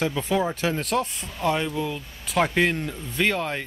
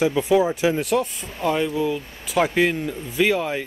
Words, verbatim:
So before I turn this off, I will type in V I